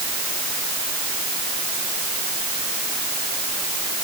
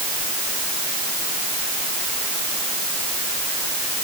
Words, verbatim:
(no speech)